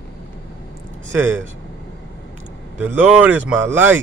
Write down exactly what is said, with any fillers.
It says, the Lord is my light